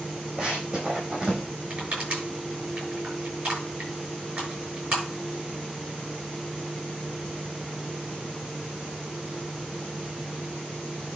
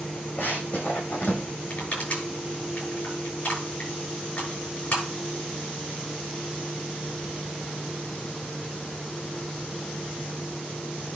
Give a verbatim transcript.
(no speech)